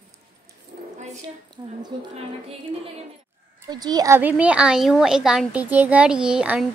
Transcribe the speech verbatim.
खाना ठीक नहीं लगे मेरा। जी अभी मैं आई हूँ एक आंटी के घर। ये आंटी